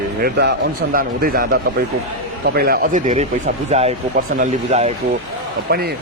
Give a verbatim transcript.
हेर्दा अनुसन्धान हुँदै जाँदा तपाईँको तपाईँलाई अझै धेरै पैसा बुझाएको पर्सनल्ली बुझाएको पनि